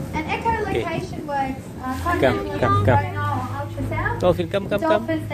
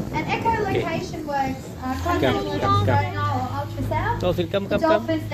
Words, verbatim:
And echolocation okay. works uh, come, come, come. ultrasound. Dolphin, come, come, come.